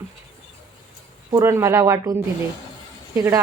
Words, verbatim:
पुरण मला वाटून दिले. तिकडं